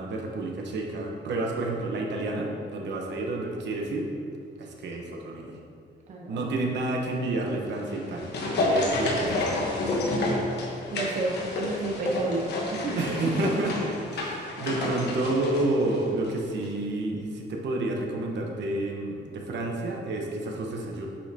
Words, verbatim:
de República Checa. Pruebas, por ejemplo, la italiana, donde vas a ir, donde quieres ir, es que es otro nivel. No tiene nada que envidiarle a Francia y Italia. De pronto, lo que sí, sí te podría recomendar de, de Francia es quizás los desayunos.